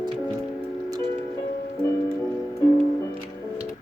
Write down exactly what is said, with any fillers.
어차피